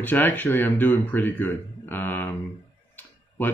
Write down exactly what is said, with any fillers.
which actually I'm doing pretty good. Um,